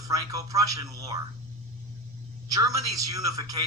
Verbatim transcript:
Franco-Prussian War. Germany's unification